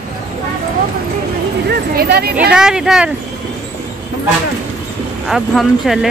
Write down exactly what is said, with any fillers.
इधर इधर इधर। अब हम चले